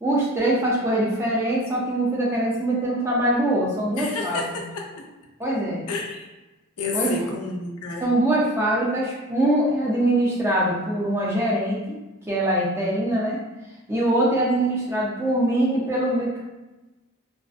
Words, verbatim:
Os três faz coisa diferente, só que um fica querendo se meter no trabalho do outro. São duas fábricas. Pois é. Eu pois sei como é. São duas fábricas, um é administrado por uma gerente, que ela é interina, né? E o outro é administrado por mim e pelo